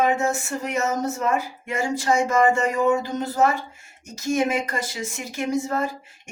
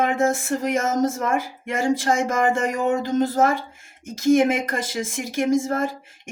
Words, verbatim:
bardağı sıvı yağımız var. Yarım çay bardağı yoğurdumuz var. iki yemek kaşığı sirkemiz var.